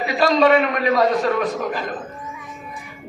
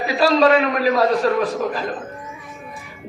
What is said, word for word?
पितांबरानं म्हणले माझं सर्वस्व घालवा.